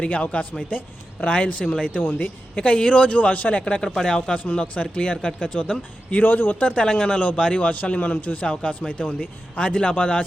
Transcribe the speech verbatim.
పెరిగే అవకాశం అయితే రాయలసీమలో అయితే ఉంది. ఇక ఈరోజు వర్షాలు ఎక్కడెక్కడ పడే అవకాశం ఉందో ఒకసారి క్లియర్ కట్గా చూద్దాం. ఈరోజు ఉత్తర తెలంగాణలో భారీ వర్షాలని మనం చూసే అవకాశం అయితే ఉంది. ఆదిలాబాద్